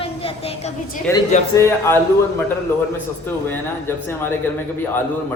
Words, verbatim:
बन जाते हैं कभी। जब से आलू और मटर लोहर में सस्ते हुए हैं ना, जब से हमारे घर में कभी आलू और